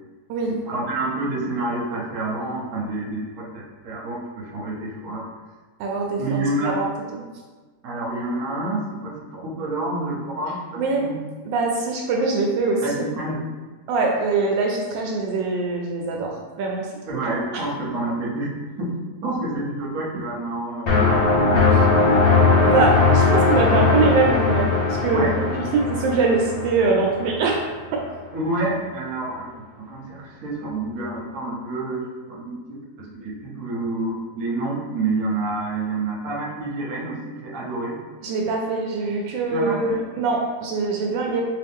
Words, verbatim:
Oui, Alors j'ai un peu des scénarios passés avant, enfin des des choix que tu as fait avant, tu peux changer tes choix. avoir des Mais il fins y en a différentes et tout. alors il y en a un, c'est quoi? C'est Troubadour, je crois, je sais pas si Oui, tu bah si, je connais, je l'ai fait aussi. Life is Strange? Ouais, les Life is Strange, je les ai je les adore. Vraiment, c'est trop bien. Ouais, je pense que tu en as fait plus. Je pense que c'est plutôt toi qui maintenant, heu Bah, je pense qu'on avait un peu les mêmes, quand même, parce que ouais. vu que c'est ceux que j'allais citer, heu, dans tous les cas. Ouais, alors attends, je suis en train de chercher sur Google en même temps le jeu, je crois Mythic parce que j'ai plus tous les noms, mais il y en a il y en a pas mal. Heavy Rain aussi que j'ai adoré. Je l'ai pas fait, j'ai vu Tu l'as pas que fait? non, j'ai j'ai vu un game